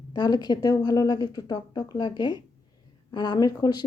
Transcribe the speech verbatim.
তাহলে খেতেও ভালো লাগে, একটু টক টক লাগে। আর আমের খোলসি